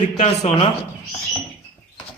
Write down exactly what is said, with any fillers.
sonra